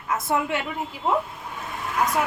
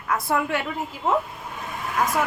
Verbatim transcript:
আঁচলটো এইটো থাকিব আঁচল